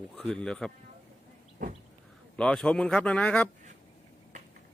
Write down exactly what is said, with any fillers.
ขึ้นแล้วครับรอชมกันครับนะนะครับ